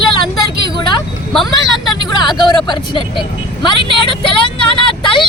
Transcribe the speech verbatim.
పిల్లలందరికీ కూడా మమ్మల్ని అందరినీ కూడా అగౌరవపరిచినట్టే. మరి నేడు తెలంగాణ తల్లి